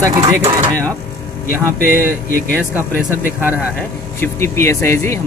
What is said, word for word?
जैसा कि देख रहे हैं आप, यहाँ पे ये गैस का प्रेशर दिखा रहा है fifty P S I ji.